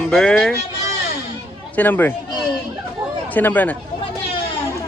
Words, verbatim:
Number? Say number. Say number na.